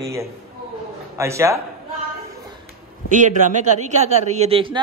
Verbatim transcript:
है आयशा ये ड्रामे कर रही क्या कर रही है देखना।